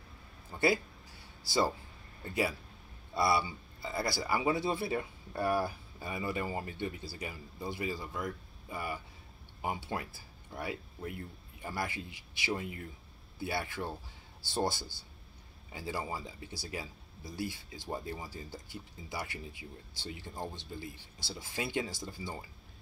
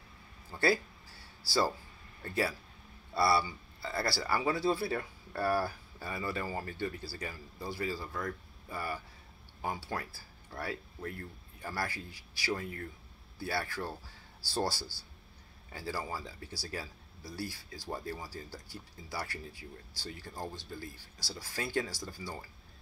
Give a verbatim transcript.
Okay, so again, um, like I said, I'm going to do a video, uh, and I know they don't want me to do it because again, those videos are very uh, on point, right? Where you, I'm actually showing you the actual sources, and they don't want that because again, belief is what they want to keep indoctrinating you with, so you can always believe instead of thinking, instead of knowing.